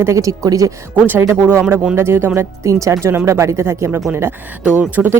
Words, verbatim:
থেকে ঠিক করি যে কোন শাড়িটা পরবো। আমরা বোনরা যেহেতু আমরা তিন চারজন আমরা বাড়িতে থাকি, আমরা বোনেরা, তো ছোটো থেকে